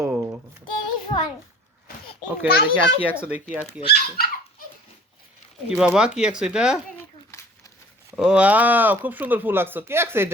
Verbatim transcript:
Telephone. ওকে দেখি আর কি একশো, দেখি আর কি একশো। কি বাবা কি একশো এটা? ও খুব সুন্দর ফুল আঁকছো। কে আঁকছে এটা?